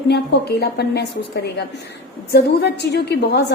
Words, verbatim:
अपने आप को अकेलापन महसूस करेगा। जरूरत चीजों की बहुत